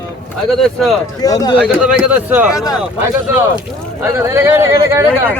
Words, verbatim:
আগে তো এসছো আগে তো বাইকে তো এসছো আগে তো আগে এরে গাড়ি এরে গাড়ি